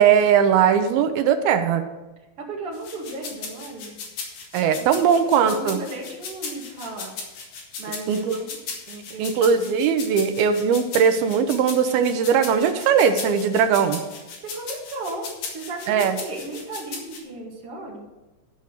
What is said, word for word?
É Laszlo e do Terra. É porque eu nunca usei o Laszlo. É tão bom quanto. Eu deixo eu falar. Mas... Inclu... Inclusive, eu vi um preço muito bom do sangue de dragão. Já te falei do sangue de dragão. Você comentou. Você sabe é. que nem sabia que tinha esse óleo?